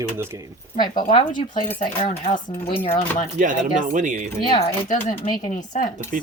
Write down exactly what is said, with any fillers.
in this game. Right, but why would you play this at your own house and win your own money? Yeah, that I I'm guess, not winning anything. Yeah, it doesn't make any sense. Defeat